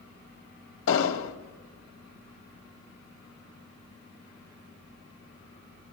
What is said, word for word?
(no speech)